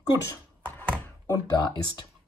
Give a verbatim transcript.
Gut, und da ist